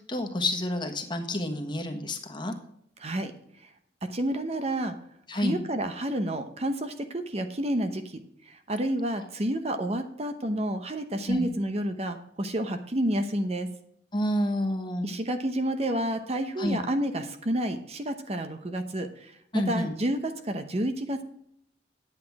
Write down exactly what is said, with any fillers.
と星空が一番綺麗に見えるんですか？はい。あちむらなら、はい。冬から春の乾燥して空気がきれいな時期、あるいは梅雨が終わった後の晴れたはい。新月の夜が星をはっきり見やすいんです。ああ、石垣島では台風はい。や雨が少ないしがつからろくがつ、またうんうん。じゅうがつからじゅういちがつ